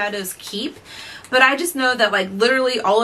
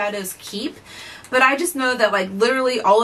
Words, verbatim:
shadows keep, but I just know that like literally all